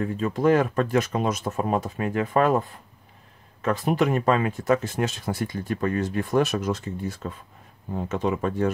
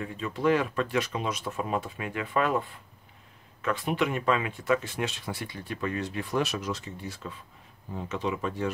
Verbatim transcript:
Видеоплеер, поддержка множества форматов медиафайлов, как с внутренней памяти, так и с внешних носителей типа ю эс би флешек, жестких дисков, которые поддерживают